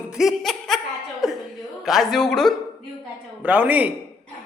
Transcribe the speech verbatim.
काच देऊ उघडून ब्राउनी